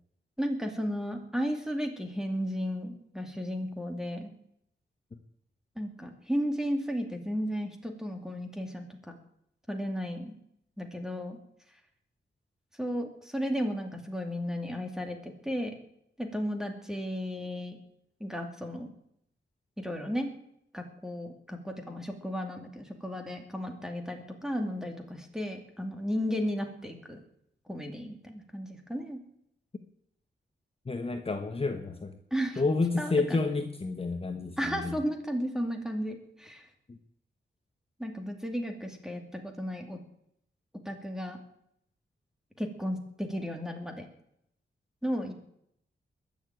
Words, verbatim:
なんかその愛すべき変人が主人公で、なんか変人すぎて全然人とのコミュニケーションとか取れないんだけど、そう、それでもなんかすごいみんなに愛されてて、で、友達がその、いろいろね、学校、学校っていうかまあ職場なんだけど、職場で構ってあげたりとか飲んだりとかして、あの人間になっていくコメディみたいな感じですかね。ね、なんか面白いな、それ。動物成長日記みたいな感じですね。あ、そんな感じ、そんな感じ。なんか物理学しかやったことないオオタクが結婚できるようになるまでの